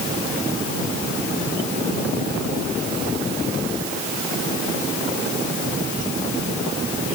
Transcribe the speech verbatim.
(no speech)